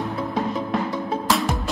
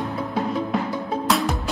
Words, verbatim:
(no speech)